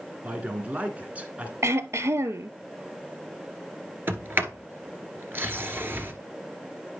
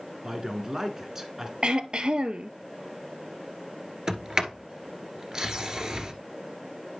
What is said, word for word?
I don't like it. I